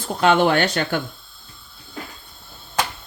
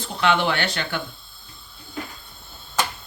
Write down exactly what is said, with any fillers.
isku qaado waaya sheekada